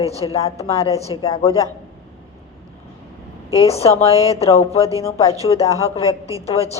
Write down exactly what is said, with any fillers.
છે, લાત મારે છે કે આગો જા. એ સમયે દ્રૌપદીનું પાછું દાહક વ્યક્તિત્વ છે.